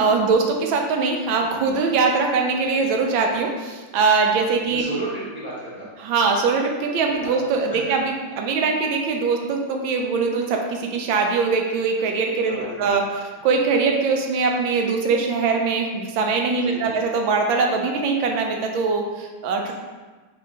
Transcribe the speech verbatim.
अ, दोस्तों के साथ तो नहीं, हाँ, खुद यात्रा करने के लिए ज़रूर चाहती हूँ। अ, जैसे कि सोलो ट्रिप की बात कर रहे हो आप? हाँ, सोलो ट्रिप क्योंकि अभी दोस्त देखिए अभी अभी के टाइम पे देखिए दोस्तों तो की बोले तो सब किसी की शादी हो गई, कोई करियर के हाँ, हाँ। अ, कोई करियर के उसमें अपने दूसरे शहर में समय नहीं जी, मिलता, जी। वैसे तो वार्तालाप अभी भी नहीं करना मिलता तो अ,